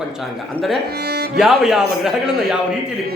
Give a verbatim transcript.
ಪಂಚಾಂಗ ಅಂದರೆ ಯಾವ ಯಾವ ಗ್ರಹಗಳನ್ನು ಯಾವ ರೀತಿಯಲ್ಲಿ